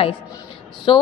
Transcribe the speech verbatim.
guys. So